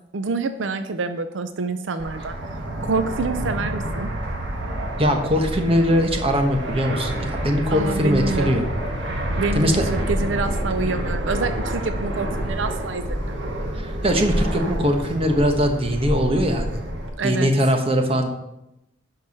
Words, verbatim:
Bunu hep merak ederim böyle tanıştığım insanlardan. Korku film sever misin? Ya korku filmleriyle hiç aram yok biliyor musun? Ya beni korku Aa, filmi benim de. etkiliyor. Ya Benim de mesela hiç geceleri asla uyuyamıyorum. Özellikle Türk yapımı korku filmleri asla izlemiyorum. ya çünkü Türk yapımı korku filmleri biraz daha dini oluyor yani. Dini Evet. tarafları falan